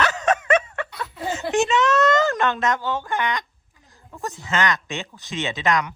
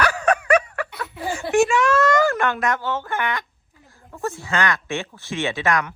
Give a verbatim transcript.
พี่น้องน้องดำอกหักกูสิหักเด็กกูขี้เดียดได้ดำ